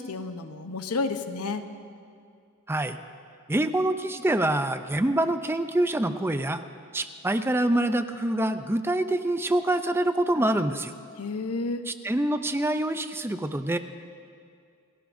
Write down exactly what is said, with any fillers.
て読むのも面白いですね。はい。英語の記事では、現場の研究者の声や失敗から生まれた工夫が具体的に紹介されることもあるんですよ。へえ。視点の違いを意識することで、